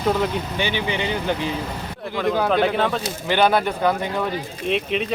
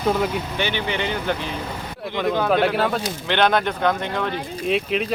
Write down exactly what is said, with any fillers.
ਟੁੱਟ ਲੱਗੀ? ਨਹੀਂ ਨਹੀਂ ਮੇਰੇ ਨਹੀਂ ਲੱਗੀ ਜੀ। ਤੁਹਾਡਾ ਕੀ ਨਾਮ ਭਾਜੀ? ਮੇਰਾ ਨਾਮ ਜਸਕਾਂਤ ਸਿੰਘ ਹੈ ਭਾਜੀ। ਇਹ ਕਿਹੜੀ